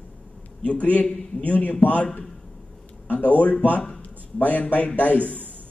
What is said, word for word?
You create new new part and the old part by and by dies.